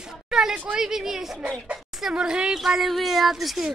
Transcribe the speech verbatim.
वाले कोई भी नहीं है इसमें, इससे मुर्गे भी पाले हुए हैं आप इसके।